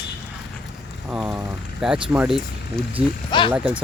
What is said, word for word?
patch ಮಾಡಿ ಉಜ್ಜಿ ಎಲ್ಲ ಕೆಲಸ